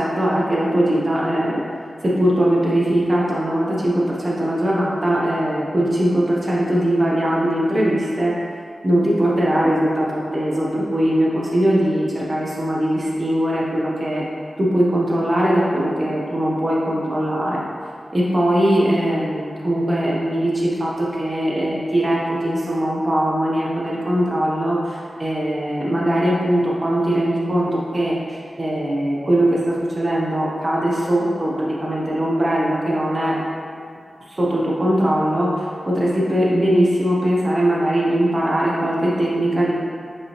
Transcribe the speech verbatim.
donna che era poi gira, eh, seppur come pianificato al novantacinque per cento la giornata, eh, quel cinque per cento di variabili impreviste non ti porterà al risultato atteso, per cui il mio consiglio è di cercare insomma di distinguere quello che tu puoi controllare da quello che tu non puoi controllare. E poi eh, comunque mi dici il fatto che eh, ti reputi insomma un po' maniaco del controllo, eh, magari appunto quando ti rendi conto che eh, quello che sta succedendo cade sotto praticamente l'ombrello che non è sotto il tuo controllo, potresti benissimo pensare magari di imparare qualche tecnica di